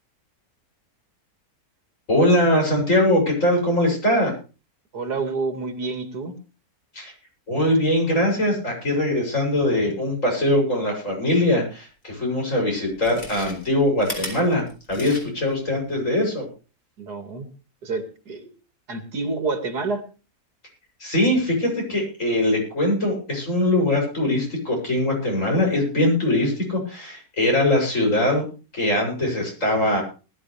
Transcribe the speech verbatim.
Hola Santiago, ¿qué tal? ¿Cómo está? Hola Hugo, muy bien, ¿y tú? Muy bien, gracias. Aquí regresando de un paseo con la familia que fuimos a visitar a Antigua Guatemala. ¿Había escuchado usted antes de eso? No, o sea, eh, Antiguo Guatemala. Sí, fíjate que eh, le cuento, es un lugar turístico aquí en Guatemala, es bien turístico. Era la ciudad que antes estaba